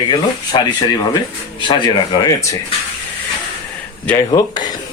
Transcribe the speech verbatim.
গেল সারি সারি ভাবে সাজিয়ে রাখা হয়েছে। যাই হোক,